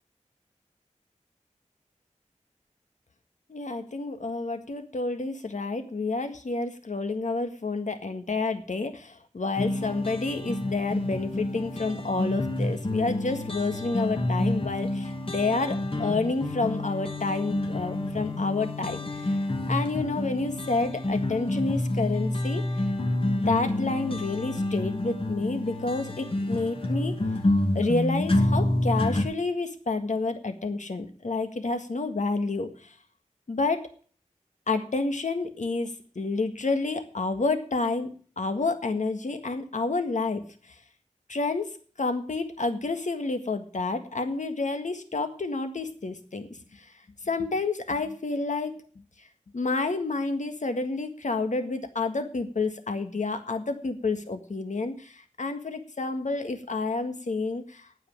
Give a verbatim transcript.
Yeah, I think uh, what you told is right. We are here scrolling our phone the entire day while somebody is there benefiting from all of this. We are just wasting our time while they are earning from our time, uh, from our time. And you know, when you said attention is currency, that line really stayed with me because it made me realize how casually we spend our attention, like it has no value. But attention is literally our time, our energy, and our life. Trends compete aggressively for that, and we rarely stop to notice these things. Sometimes I feel like my mind is suddenly crowded with other people's idea, other people's opinion. And for example, if I am seeing